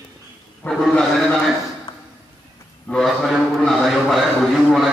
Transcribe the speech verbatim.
সকলো জানে জানে ল'ৰা ছোৱালীসকলো নাজানিব পাৰে বুজিও পোৱা নাই